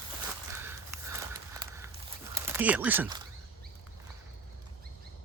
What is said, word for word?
Here, listen.